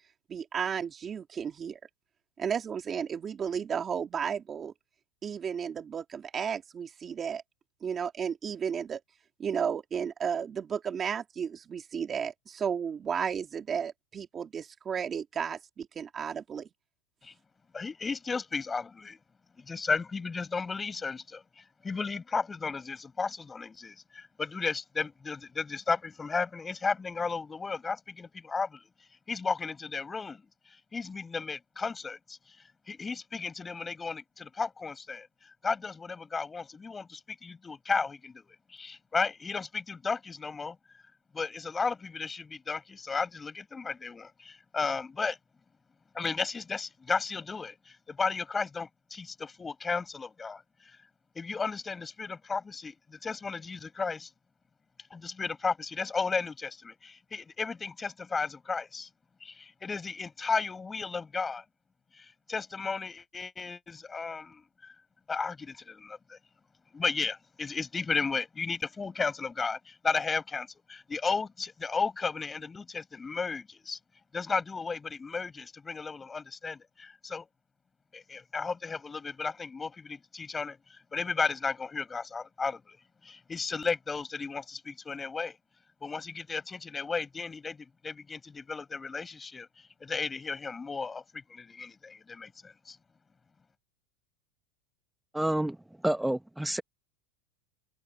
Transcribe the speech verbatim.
beyond you can hear. And that's what I'm saying. If we believe the whole Bible, even in the book of Acts, we see that, you know, and even in the, you know, in uh, the book of Matthews, we see that. So why is it that people discredit God speaking audibly? He, he still speaks audibly. It's just certain people just don't believe certain stuff. People believe prophets don't exist, apostles don't exist. But do that, that does, it, does it stop it from happening? It's happening all over the world. God's speaking to people audibly. He's walking into their rooms. He's meeting them at concerts. He, he's speaking to them when they go on to the popcorn stand. God does whatever God wants. If he wants to speak to you through a cow, he can do it, right? He don't speak through donkeys no more. But it's a lot of people that should be donkeys, so I just look at them like they want. Um, but I mean, that's his. That's God still do it. The body of Christ don't teach the full counsel of God. If you understand the spirit of prophecy, the testimony of Jesus Christ, the spirit of prophecy, that's Old and New Testament. He, everything testifies of Christ. It is the entire will of God. Testimony is, um, I'll get into that another day. But yeah, it's, it's deeper than what you need. The full counsel of God, not a half counsel. The old, the old covenant and the New Testament merges. Does not do away, but it merges to bring a level of understanding. So I hope they help a little bit, but I think more people need to teach on it. But everybody's not going to hear God audibly. He select those that he wants to speak to in their way. But once he get their attention that way, then he, they they begin to develop their relationship that they're able to hear him more frequently than anything, if that makes sense. Um, uh-oh. I said